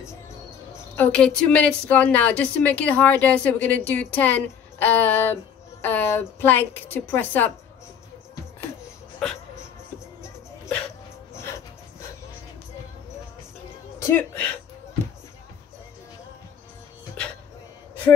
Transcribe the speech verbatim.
Okay, two minutes gone now. Just to make it harder, so we're gonna do ten uh, uh, plank to press up. Two.